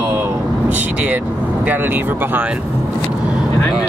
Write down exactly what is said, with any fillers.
Oh, she did. Gotta leave her behind. And I miss